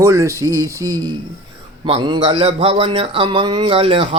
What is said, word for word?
Full CC. मंगल भवन अमंगल